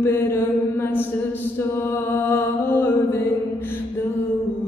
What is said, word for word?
Bitter master starving the